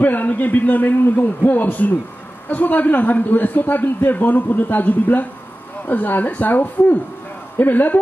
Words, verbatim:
peur nous gagne Bible mais nous avons gros sur nous. Est-ce qu'on t'a vu là est-ce qu'on t'a vu devant nous pour nous ta Bible là? Ça c'est fou. Et mais les